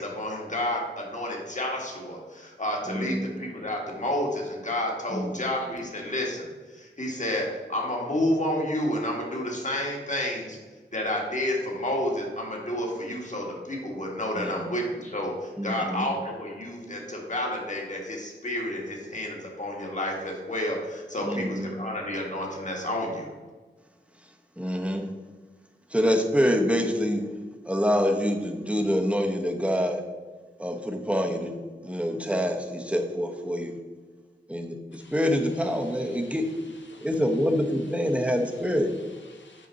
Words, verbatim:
of on him. God anointed Joshua uh, to lead the people out to Moses, and God told Joshua, he said, listen, he said, I'm going to move on you, and I'm going to do the same things that I did for Moses. I'm going to do it for you so the people will know that I'm with you. So God often will use that to validate that his spirit and his hand is upon your life as well, so people can honor the anointing that's on you. Mm-hmm. So that spirit basically allows you to do the anointing that God uh, put upon you, the you know, task he set forth for you. I mean, the spirit is the power, man. It get, it's a wonderful thing to have the spirit.